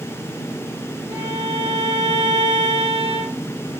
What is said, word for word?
(no speech)